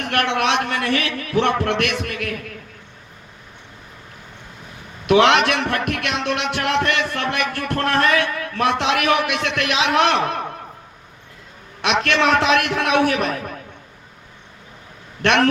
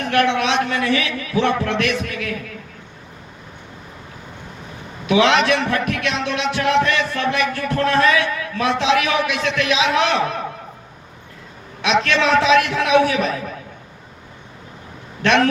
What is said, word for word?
छत्तीसगढ़ राज्य में नहीं पूरा प्रदेश में गए। तो आज जन भट्टी के आंदोलन चला थे, सब एकजुट होना है। महतारी हो कैसे तैयार हो? अके महतारी था ना भाई